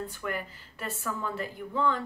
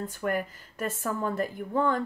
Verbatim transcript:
where there's someone that you want